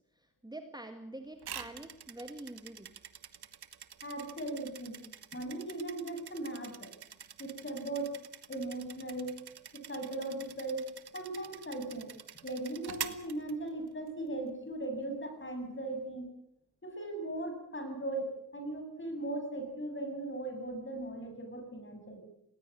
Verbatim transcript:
They pack, they get panicked very easily. Absolutely. Money isn't just a math. It's about emotional, psychological, sometimes cultural. Learning about financial literacy helps you reduce the anxiety. You feel more control and you feel more secure when you know about the knowledge about financial.